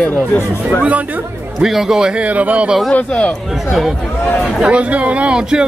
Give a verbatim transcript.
What we gonna do? We gonna go ahead of all the. What's up? What's going on? Chill.